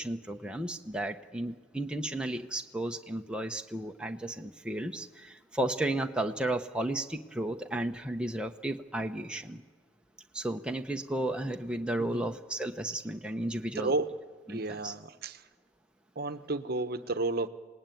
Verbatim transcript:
programs that in, intentionally expose employees to adjacent fields, fostering a culture of holistic growth and disruptive ideation. So, can you please go ahead with the role of self assessment and The individual role, development tasks? yeah, want to go with the role of